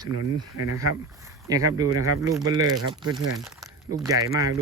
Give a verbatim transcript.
ถนนเลยนะครับเนี่ยครับดูนะครับลูกเบลเลอร์ครับเพื่อนๆลูกใหญ่มาก